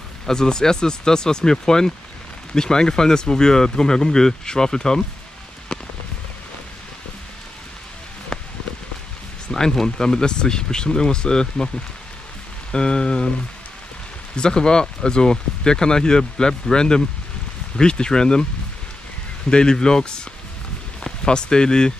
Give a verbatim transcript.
Also das erste ist das, was mir vorhin nicht mehr eingefallen ist, wo wir drum herum geschwafelt haben. Das ist ein Einhorn, damit lässt sich bestimmt irgendwas äh, machen. Ähm, die Sache war, also der Kanal hier bleibt random, richtig random. Daily Vlogs, fast daily,